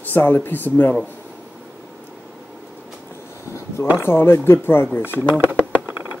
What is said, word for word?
solid piece of metal. So I call that good progress, you know.